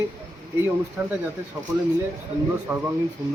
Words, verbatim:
এই অনুষ্ঠানটা যাতে সকলে মিলে সুন্দর সর্বাঙ্গীন সুন্দর